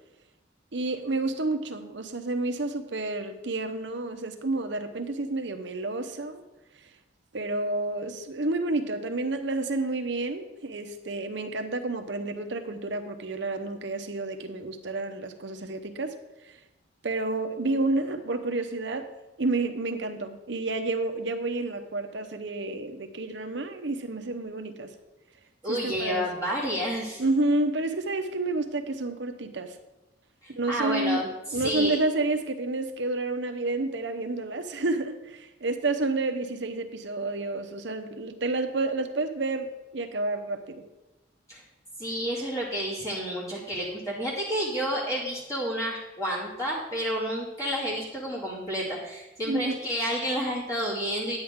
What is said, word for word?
Y me gustó mucho, o sea, se me hizo súper tierno, o sea, es como de repente sí es medio meloso, pero es, es muy bonito, también la- las hacen muy bien, este, me encanta como aprender de otra cultura porque yo la verdad nunca he sido de que me gustaran las cosas asiáticas, pero vi una por curiosidad y me, me encantó y ya llevo, ya voy en la cuarta serie de K-drama y se me hacen muy bonitas, sí Uy, ya están padres. llevan varias. Ujú, pero es que sabes que me gusta que son cortitas. No Ah, bueno, son, no son de esas sí. series que tienes que durar una vida entera viéndolas. Estas son de dieciséis episodios, o sea, te las, pue- las puedes ver y acabar rápido. Sí, eso es lo que dicen muchas que les gusta. Fíjate que yo he visto unas cuantas, pero nunca las he visto como completas. Siempre es Ujú. que alguien las ha estado viendo y